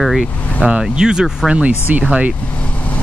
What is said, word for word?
very uh, user-friendly seat height.